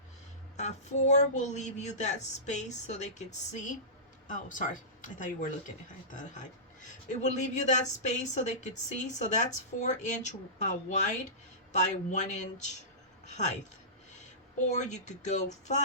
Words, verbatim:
Uh, four will leave you that space so they could see. Oh, sorry. I thought you were looking. I thought hi. It will leave you that space so they could see. So that's four inch uh, wide by one inch height. Or you could go five.